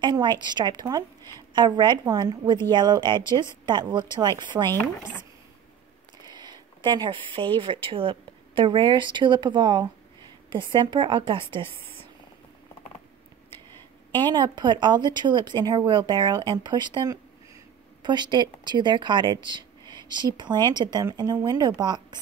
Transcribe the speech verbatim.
and white striped one, a red one with yellow edges that looked like flames. Then her favorite tulip, the rarest tulip of all, the Semper Augustus. Anna put all the tulips in her wheelbarrow and pushed them, pushed it to their cottage. She planted them in a window box.